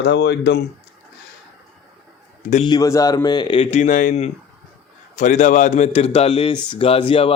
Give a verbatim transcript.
था वो एकदम। दिल्ली बाज़ार में एटी नाइन, फरीदाबाद में तिरतालीस, गाज़ियाबाद